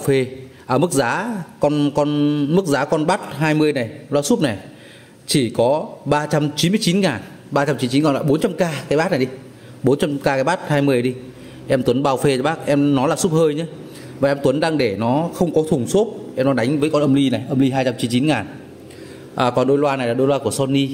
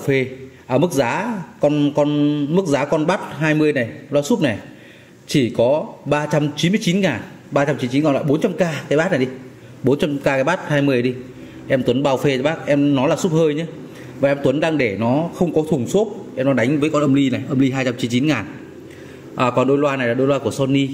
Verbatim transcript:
phê à, mức giá con con mức giá con bắt hai mươi này, loa súp này chỉ có ba trăm chín mươi chín ngàn, ba trăm chín mươi chín, còn lại bốn trăm k cái bát này đi, bốn trăm k cái bát hai mươi đi. Em Tuấn bao phê cho bác, em nó là súp hơi nhé. Và em Tuấn đang để nó không có thùng xốp, em nó đánh với con âm ly này, âm ly hai trăm chín mươi chín ngàn. À, còn đôi loa này là đôi loa của Sony.